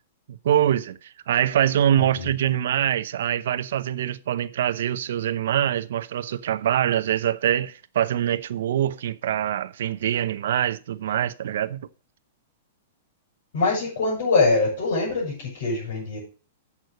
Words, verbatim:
coisa. Aí faz uma mostra de animais, aí vários fazendeiros podem trazer os seus animais, mostrar o seu trabalho, às vezes até fazer um networking para vender animais e tudo mais, tá ligado? Mas e quando era? Tu lembra de que queijo vendia?